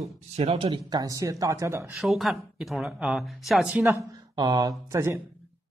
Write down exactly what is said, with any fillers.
写到这里，感谢大家的收看，一同来啊、呃，下期呢啊、呃、再见。